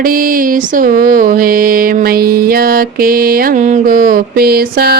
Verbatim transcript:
सोहे मैया के अंगों पे सा